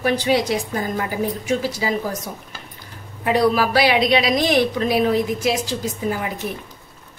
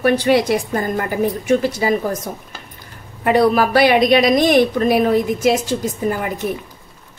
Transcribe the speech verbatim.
కొంచెమే చేస్తున్నాను అన్నమాట మీకు చూపించడానికి కోసం. వాడు మా అబ్బాయి అడిగాడని ఇప్పుడు నేను ఇది చేసి చూపిస్తున్నా వాడికి.